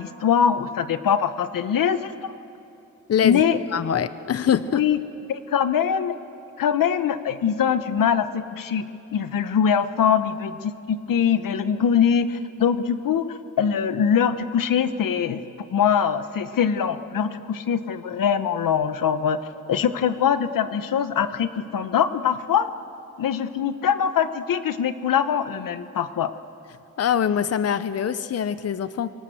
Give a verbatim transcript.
l'histoire ou ça dépend, parfois c'est les histoires. Les mais, histoires, ouais. Oui, mais quand même, quand même, ils ont du mal à se coucher. Ils veulent jouer ensemble, ils veulent discuter, ils veulent rigoler. Donc du coup, l'heure du coucher, c'est pour moi, c'est lent. L'heure du coucher, c'est vraiment lent. Genre, je prévois de faire des choses après qu'ils s'endorment parfois, mais je finis tellement fatiguée que je m'écoule avant eux-mêmes parfois. Ah oui, moi ça m'est arrivé aussi avec les enfants.